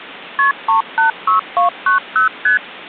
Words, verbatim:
(no speech)